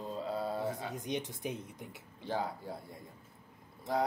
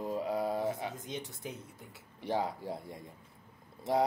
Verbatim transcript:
So uh, he's, he's here to stay, you think? Yeah, yeah, yeah, yeah.